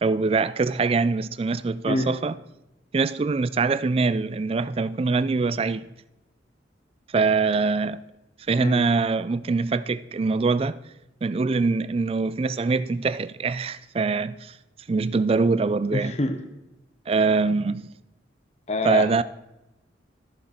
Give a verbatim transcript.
او بيبقى كذا حاجه يعني، بس بالنسبه للفلسفه في ناس تقول ان السعاده في المال، ان الواحد لما يكون غني بيبقى سعيد. ف فهنا ممكن نفكك الموضوع ده ونقول ان انه في ناس اغنياء بتنتحر يعني ف... فمش بالضروره برضه يعني. أم... فده